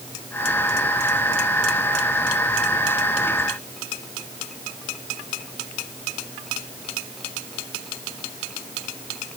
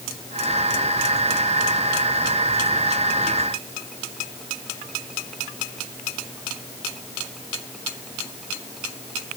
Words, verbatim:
(no speech)